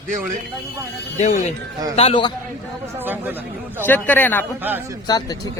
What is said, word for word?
देवळे देवळे तालुका शेतकरी आहे ना आपण चालतं ठीक आहे.